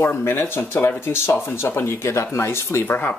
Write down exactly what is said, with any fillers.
Four minutes until everything softens up and you get that nice flavor happen.